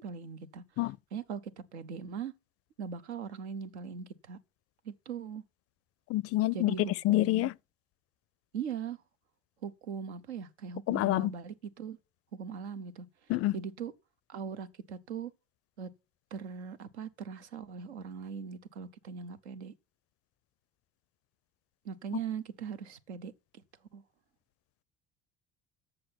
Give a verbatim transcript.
nyepelin kita. Oh. Makanya kalau kita pede mah nggak bakal orang lain nyepelin kita. Itu kuncinya jadi di diri sendiri ya. Iya, hukum apa ya? Kayak hukum, hukum alam balik itu, hukum alam gitu. Mm-mm. Jadi tuh aura kita tuh ter apa terasa oleh orang lain gitu kalau kitanya nggak pede. Makanya kita harus pede gitu.